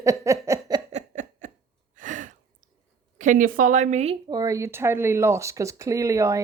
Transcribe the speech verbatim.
Can you follow me, or are you totally lost? Because clearly I